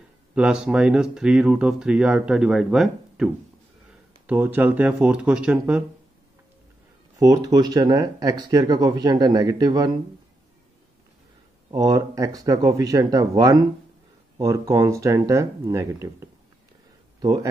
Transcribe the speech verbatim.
Plus minus three root of three iota divide by two. तो चलते हैं fourth question पर। फोर्थ क्वेश्चन है एक्स स्क्वायर का कोफिशिएंट है नेगेटिव वन और एक्स का कोफिशिएंट है वन और कांस्टेंट है नेगेटिव टू। तो